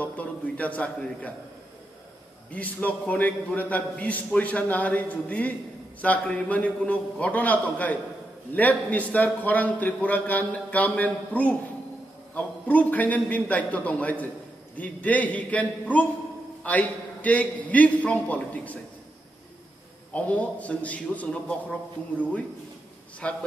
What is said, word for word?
দপ্তর দুইটা চাকরির কাজ বিশ লক্ষ অনেক দূরে তা বিশ পয়সা না হারি যদি চাকরির মানে কোনো ঘটনা তঙ্কায় late mister খরাং Tripura can come and prove prove খাইনেন বিন দায়িত্ব তঙ্গাইছে the day he can prove I take leave from politics অমো जों सिउ जोंनो बखरब तुमरुই